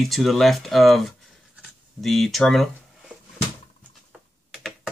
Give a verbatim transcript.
to the left of the terminal.